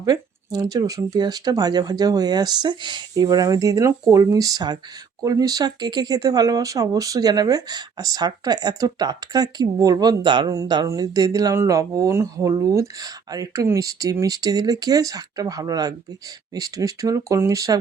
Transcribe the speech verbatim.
হবে। যে রসুন পেঁয়াজটা ভাজা ভাজা হয়ে আসছে, এবার আমি দিয়ে দিলাম কলমির শাক। কলমির শাক কে কে খেতে ভালোবাসো অবশ্যই জানাবে। আর শাকটা এত টাটকা কি বলবো, দারুণ দারুণ। দিয়ে দিলাম লবণ, হলুদ আর একটু মিষ্টি। মিষ্টি দিলে কি হয়, শাকটা ভালো লাগবে। মিষ্টি মিষ্টি হলো কলমির শাক